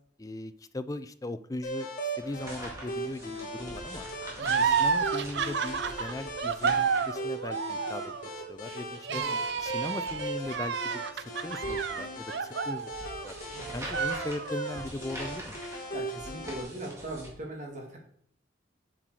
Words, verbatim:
eee, kitabı, işte, okuyucu istediği zaman okuyabiliyor gibi bir durum var ama, hani, sinema filminde bir genel izleyici kitlesine belki hitap etmek istiyorlar ya da, işte, sinema filmlerinde belki de kısıtlı bir süresi var ya da kısıtlı ücreti var. Sence bunun sebeplerinden biri bu olabilir mi? Ya, kesinlikle olabilir. Hatta muhtemelen zaten